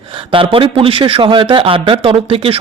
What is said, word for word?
তারপরে পুলিশের সহায়তায় আড্ডার তরফ থেকে